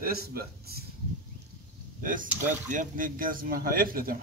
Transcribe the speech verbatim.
اثبت اثبت يا ابن الجزمة. هيفلت يا